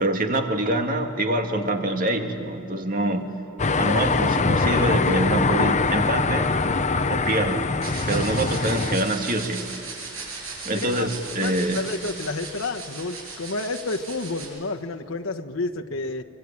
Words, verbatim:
Pero si el Napoli gana, igual son campeones ellos, ¿no? Entonces no, a nosotros nos sirve de que el Napoli empate o pierda, pero nosotros tenemos que ganar sí o sí. Entonces, eh... las esperanzas, como esto es fútbol, ¿no? Al final de cuentas hemos visto que